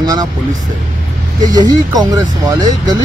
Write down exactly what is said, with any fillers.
Telangana police से कि यही कांग्रेस वाले गली